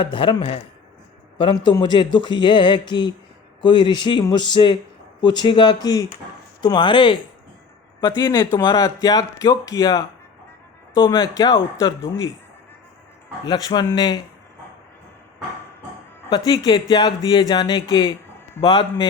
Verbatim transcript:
धर्म है, परंतु मुझे दुख यह है कि कोई ऋषि मुझसे पूछेगा कि तुम्हारे पति ने तुम्हारा त्याग क्यों किया, तो मैं क्या उत्तर दूंगी। लक्ष्मण ने पति के त्याग दिए जाने के बाद में